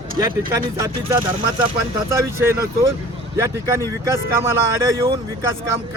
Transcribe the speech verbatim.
या ठिकाणी जातीचा धर्माचा पंथाचा विषय नसून या ठिकाणी विकास कामाला आड येऊन विकास काम